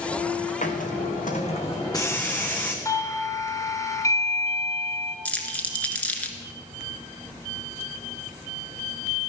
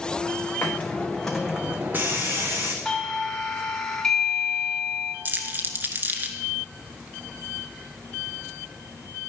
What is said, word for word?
(no speech)